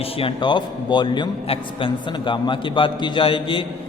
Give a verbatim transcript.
Coefficient of volume expansion gamma की बात की जाएगी।